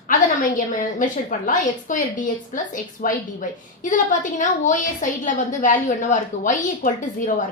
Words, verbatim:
அதை நம்ம இங்க மென்ஷன் பண்ணலாம். X square dx plus X Y dy. இதுல பாத்தீங்கன்னா ஓஏ சைட்ல வந்து வேல்யூ என்னவா இருக்கு, y ஈக்குவல் டு ஜீரோவா இருக்கு.